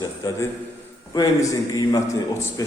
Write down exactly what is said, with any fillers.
Bu evimizin qiyməti otuz beş